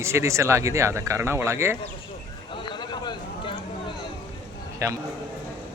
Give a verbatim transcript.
ನಿಷೇಧಿಸಲಾಗಿದೆ. ಆದ ಕಾರಣ ಒಳಗೆ